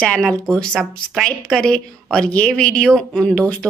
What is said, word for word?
channel को subscribe करें और ये वीडियो उन दोस्तों